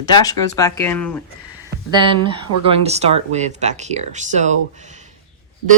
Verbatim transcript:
The dash goes back in. Then we're going to start with back here. So